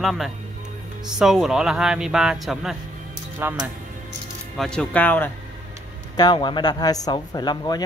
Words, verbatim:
năm này. Sâu của nó là hai mươi ba chấm này, năm này. Và chiều cao này. Cao của em mới đạt hai mươi sáu phẩy năm các bác nhé.